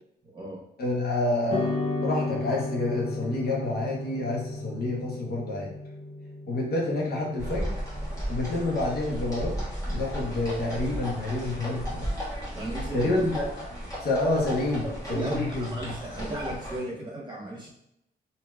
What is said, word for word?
اه. آه، براحتك، عايز تج- تصليه جامع عادي، عايز تصليه قصر برضه عادي. وبتبات هناك لحد الفجر، وبتلم بعدين الدولارات، بتاخد تقريبا تقريبا مش عارف، يعني انزل تقريبا س- اه سبعين سبعين ارجع، جنيه كده. معلش هتغلق شويه كده، ارجع معلش.